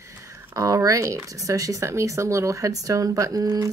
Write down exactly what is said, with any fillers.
All right, so she sent me some little headstone buttons